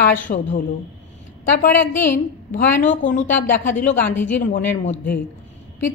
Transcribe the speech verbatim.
আর শোধ হলো। তারপর একদিন ভয়ানক অনুতাপ দেখা দিল গান্ধীজির মনের মধ্যে।